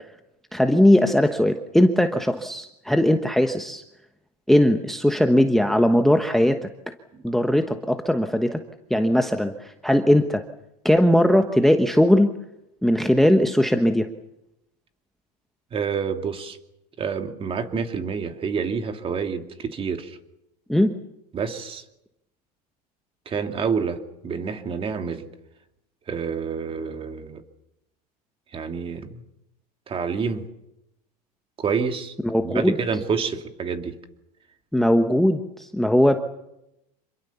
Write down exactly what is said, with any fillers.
خليني أسألك سؤال، أنت كشخص هل أنت حاسس إن السوشيال ميديا على مدار حياتك ضرتك أكتر ما فادتك؟ يعني مثلا هل أنت كام مرة تلاقي شغل من خلال السوشيال ميديا؟ آه بص، آه معاك مية في المية، هي ليها فوائد كتير، امم بس كان أولى بإن إحنا نعمل آه يعني تعليم كويس، وبعد كده موجود نخش في الحاجات دي. موجود ما هو